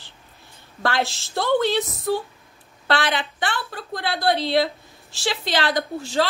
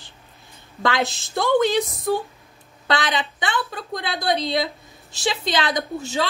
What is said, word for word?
Bastou isso para tal procuradoria, chefiada por J.